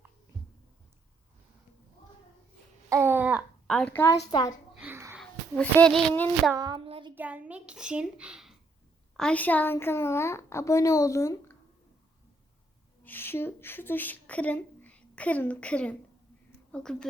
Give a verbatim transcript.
Ee, arkadaşlar bu serinin devamları gelmek için aşağıdan kanala abone olun. Şu şu tuşu kırın. Kırın kırın.